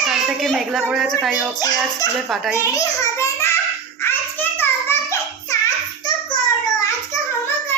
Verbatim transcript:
কাল থেকে মেঘলা করে আছে, তাই ওকে আর স্কুলে পাঠাইনি।